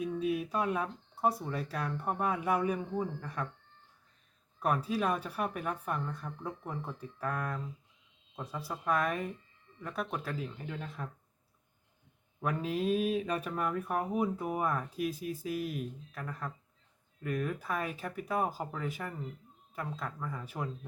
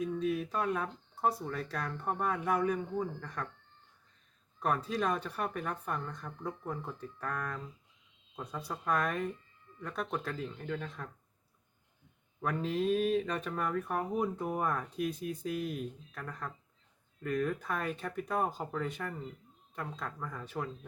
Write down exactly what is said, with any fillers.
ยินดีต้อนรับเข้าสู่รายการพ่อบ้านเล่าเรื่องหุ้นนะครับก่อนที่เราจะเข้าไปรับฟังนะครับรบกวนกดติดตามกด ซับสไครบ์ แล้วก็กดกระดิ่งให้ด้วยนะครับวันนี้เราจะมาวิเคราะห์หุ้นตัว ที ซี ซี กันนะครับหรือ Thai Capital Corporation จำกัดมหาชน